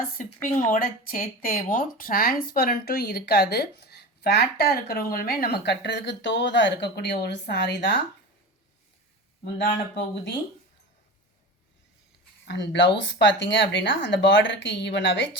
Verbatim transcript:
ஷிப்பிங்கோட சேர்த்தேவும் டிரான்ஸ்பரண்ட்டும் இருக்காது. ஃபேட்டாக இருக்கிறவங்களுமே நம்ம கட்டுறதுக்கு தோதாக இருக்கக்கூடிய ஒரு சாரீ தான். முந்தான பகுதி அண்ட் ப்ளவுஸ் பார்த்தீங்க அப்படின்னா அந்த பார்டருக்கு ஈவனாகவே